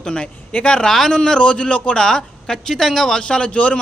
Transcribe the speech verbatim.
ఇక రానున్న రోజుల్లో కూడా ఖచ్చితంగా వర్షాల జోరు